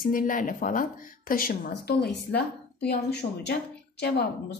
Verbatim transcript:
sinirlerle falan taşınmaz. Dolayısıyla bu yanlış olacak. Cevabımız